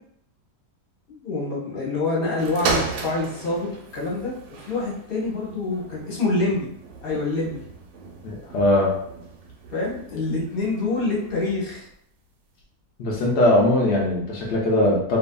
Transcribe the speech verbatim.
وم- اللي هو نقل انواع من القطاع الصامت والكلام ده. وفي واحد تاني برضو كان اسمه الليمبي. ايوه الليمبي. اه فاهم الاتنين دول للتاريخ. بس انت عموما يعني انت شكلك كده